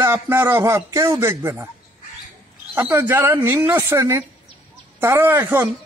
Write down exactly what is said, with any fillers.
আপনার অভাব কেউ দেখবে না। আপনার যারা নিম্ন শ্রেণীর তারাও এখন